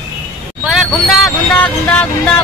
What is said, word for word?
बाजार घुम्दा घुम्दा घुम्दा घुम्दा